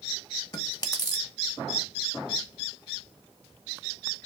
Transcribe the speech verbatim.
(no speech)